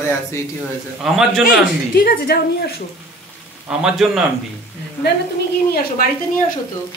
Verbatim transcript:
acidity হয়েছে আমার জন্য আনবি ঠিক আছে যাও নিয়ে আসো আমার জন্য আনবি না না তুমি গিয়ে নিয়ে আসো বাড়িতে নিয়ে আসো তো